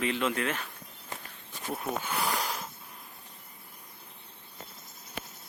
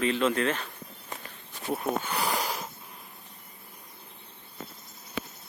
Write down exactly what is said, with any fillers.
ಇಲ್ಲೊಂದಿದೆ. ಓಹೋ,